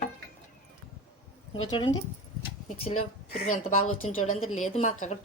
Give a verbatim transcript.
ఇంకో చూడండి మిక్సీలో పురుగు ఎంత బాగా వచ్చింది చూడండి. లేదు మాకు అక్కడ